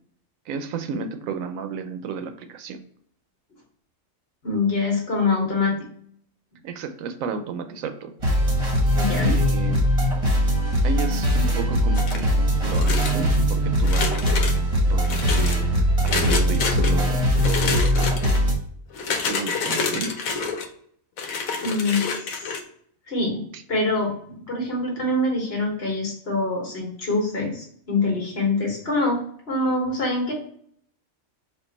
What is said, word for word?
que es fácilmente programable dentro de la aplicación. Ya es como automático. Exacto, es para automatizar todo. Ya. Eh, ahí es un poco como que lo haces porque tú vas a Sí, pero por ejemplo también me dijeron que hay estos enchufes inteligentes. ¿Cómo? ¿Cómo? O sea, ¿en qué?